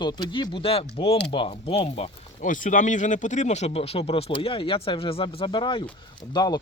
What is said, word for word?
то тоді буде бомба, бомба. Ось сюди мені вже не потрібно, щоб, щоб росло. Я, я це вже забираю, вдало